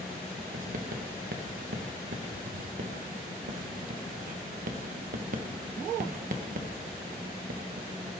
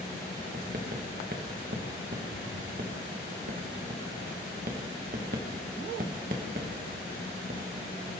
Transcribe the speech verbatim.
Oh.